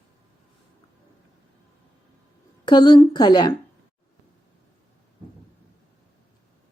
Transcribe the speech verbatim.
Kalın kalem.